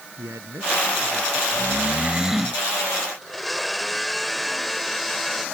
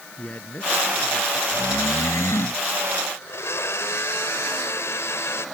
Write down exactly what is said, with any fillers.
He had missed